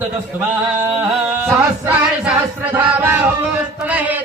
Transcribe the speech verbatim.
सहस्राणि सहस्रधा बाहुस्तुलहे